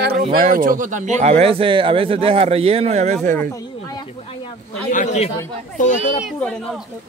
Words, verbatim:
nuevo. A veces, a veces deja relleno y a veces... Aquí fue. Todo esto era puro arenal.